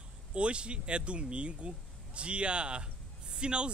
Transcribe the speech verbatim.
Hoje é domingo, dia finalzinho.